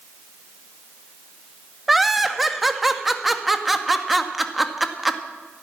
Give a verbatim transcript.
(no speech)